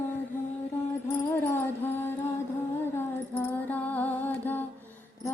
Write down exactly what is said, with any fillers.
Radha Radha Radha Radha Radha Radha